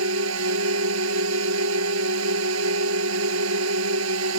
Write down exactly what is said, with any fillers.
(no speech)